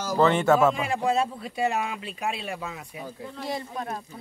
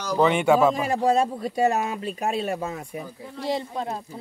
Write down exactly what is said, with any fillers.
bonita, papá. No, no le puedo dar porque ustedes la van a aplicar y la van a hacer. Okay. Y el para